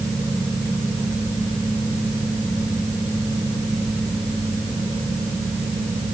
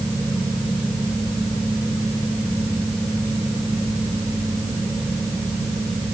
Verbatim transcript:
(no speech)